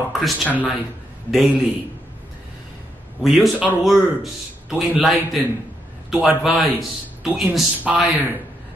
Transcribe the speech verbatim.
our Christian life daily. We use our words to enlighten, to advise, to inspire,